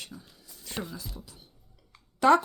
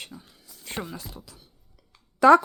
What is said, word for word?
Що в нас тут? Так,